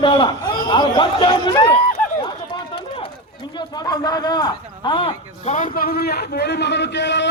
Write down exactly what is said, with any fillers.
ನಿಮಗೆ